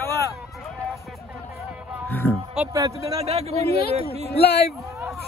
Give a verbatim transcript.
ਉਹ ਪੈਚ ਦੇਣਾ ਡੈਕ ਵੀ ਦੇਖੀ ਲਾਈਵ